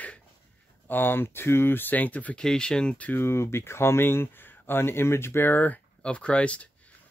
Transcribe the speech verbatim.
um, to sanctification, to becoming an image bearer of Christ.